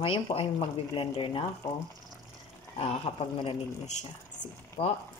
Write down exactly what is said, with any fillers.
Ngayon po ay magbi-blender na ako uh, kapag malamig na siya. Sige po.